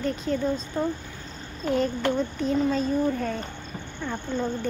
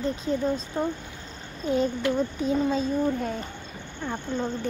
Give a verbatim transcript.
देखिए दोस्तों, एक दो तीन मयूर है। आप लोग